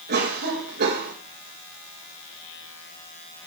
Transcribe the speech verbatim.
(no speech)